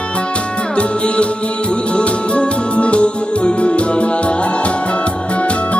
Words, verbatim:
뚝기뚝기 우두둑 눈물 흘러가